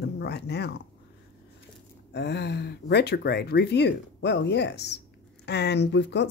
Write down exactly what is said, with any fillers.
them right now. Uh, retrograde review. Well, yes. And we've got